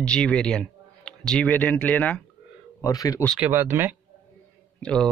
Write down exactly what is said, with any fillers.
G variant G variant लेना और फिर उसके बाद में